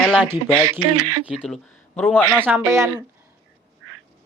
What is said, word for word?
Rela dibagi gitu loh. Ngrungokno sampean